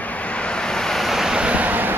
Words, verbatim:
(no speech)